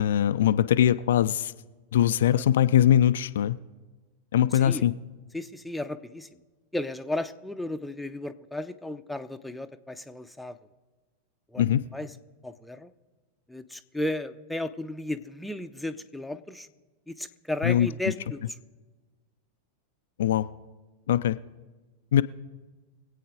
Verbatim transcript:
hã, uma bateria quase do zero são para aí quinze minutos, não é? É uma coisa Sim, assim. sim, sim, sim, é rapidíssimo. E aliás, agora acho que no no outro dia vi uma reportagem que há um carro da Toyota que vai ser lançado o ano que Uhum. vem, se salvo erro, eh, diz que tem autonomia de mil e duzentos quilómetros e diz que carrega em dez mil e duzentos, ok. minutos. Uau! Ok.